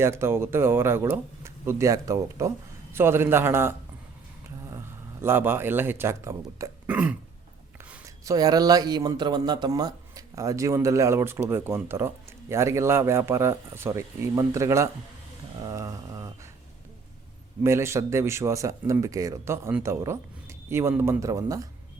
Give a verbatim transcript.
ಆಗ್ತಾ ಹೋಗುತ್ತೆ, ವ್ಯವಹಾರಗಳು ವೃದ್ಧಿ ಆಗ್ತಾ ಹೋಗ್ತಾವೆ. ಸೊ ಅದರಿಂದ ಹಣ, ಲಾಭ ಎಲ್ಲ ಹೆಚ್ಚಾಗ್ತಾ ಹೋಗುತ್ತೆ. ಸೊ ಯಾರೆಲ್ಲ ಈ ಮಂತ್ರವನ್ನು ತಮ್ಮ ಜೀವನದಲ್ಲೇ ಅಳವಡಿಸ್ಕೊಳ್ಬೇಕು ಅಂತಾರೋ, ಯಾರಿಗೆಲ್ಲ ವ್ಯಾಪಾರ ಸಾರಿ ಈ ಮಂತ್ರಗಳ ಮೇಲೆ ಶ್ರದ್ಧೆ, ವಿಶ್ವಾಸ, ನಂಬಿಕೆ ಇರುತ್ತೋ ಅಂಥವರು ಈ ಒಂದು ಮಂತ್ರವನ್ನು